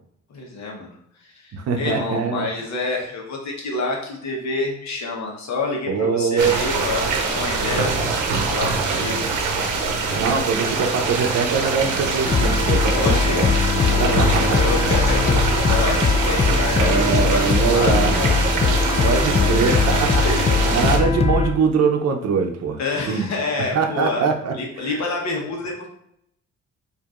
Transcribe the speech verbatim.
Pois é, mano. Ei, irmão, mas é, eu vou ter que ir lá que o dever me chama. Só liguei pra você Ô, aí pra trocar uma ideia, pra contar umas coisas. não, quando a gente for fazer evento, vai levar no seu Pode crer. Nada de mão de gudrão no controle, pô. Sim. É, pô, limpa, limpa na bermuda, depois